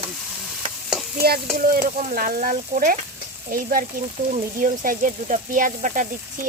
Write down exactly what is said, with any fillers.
পেঁয়াজগুলো এরকম লাল লাল করে এইবার কিন্তু মিডিয়াম সাইজের দুটো পেঁয়াজ বাটা দিচ্ছি